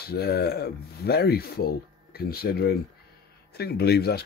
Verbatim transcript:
uh, very full, considering I think I believe that's